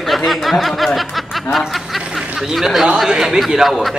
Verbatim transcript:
Thiên đó mọi người. Tự nhiên đến đây biết em biết gì đâu rồi.